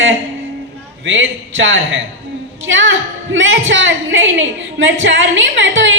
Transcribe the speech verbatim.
वेद चार है। क्या? मैं चार? नहीं नहीं, मैं चार नहीं, मैं तो